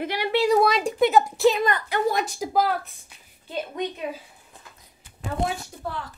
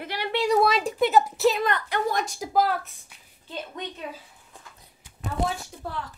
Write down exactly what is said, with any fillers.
You're gonna be the one to pick up the camera and watch the box get weaker. Now watch the box.